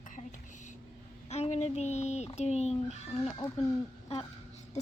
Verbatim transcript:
Okay. I'm gonna be doing, I'm gonna open up the